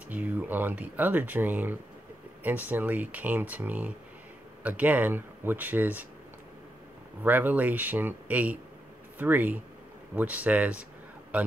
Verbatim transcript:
you on the other dream instantly came to me again, which is Revelation eight three, which says,